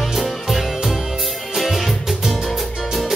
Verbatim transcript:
(no speech)